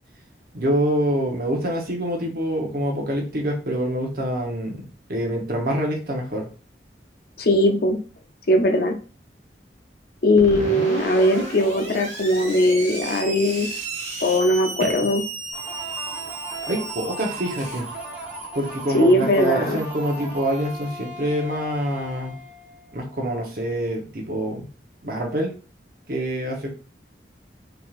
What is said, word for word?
Yo me gustan así como tipo, como apocalípticas, pero me gustan, eh, mientras más realista mejor. Sí, pu, sí, es verdad. Y mm, a ver qué otra como de aliens, o no me acuerdo. Hay pocas, fíjate, porque como Sí, es las que verdad. aparecen como tipo aliens son siempre más, más como, no sé, tipo Marvel, que hace